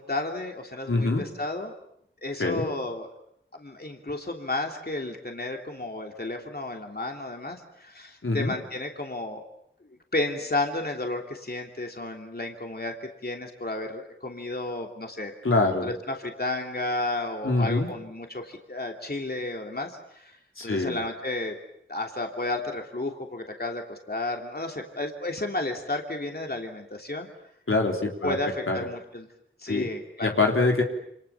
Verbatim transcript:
tarde o cenas muy Ujú. pesado, Okey. eso, am, incluso más que el tener como el teléfono en la mano, además, te Ujú. mantiene como pensando en el dolor que sientes o en la incomodidad que tienes por haber comido, no sé, tal vez Claro. una fritanga o algo Ujú. con mucho ji ah, chile o demás. Entonces, en la Sí. noche hasta puede darte reflujo porque te acabas de acostar, no lo sé, es ese malestar que viene de la alimentación Claro, sí puede puede afectar afectar. mucho el Sí, sí, y aparte de que exactamente.